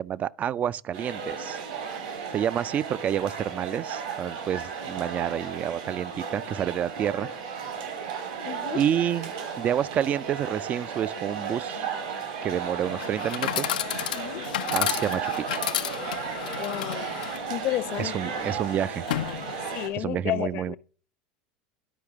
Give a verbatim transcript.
llamada Aguascalientes. Se llama así porque hay aguas termales, donde puedes bañar ahí agua calientita que sale de la tierra. Y de Aguascalientes recién subes con un bus que demora unos treinta minutos hacia Machu Picchu. Wow, interesante. Es un, es un viaje. Sí, es, es un viaje, viaje muy, muy...